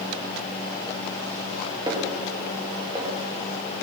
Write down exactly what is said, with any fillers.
(no speech)